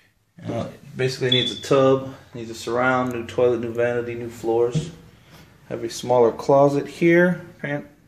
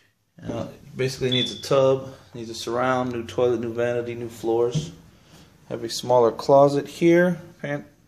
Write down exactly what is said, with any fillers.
Uh, basically needs a tub, needs a surround, new toilet, new vanity, new floors. Have a smaller closet here,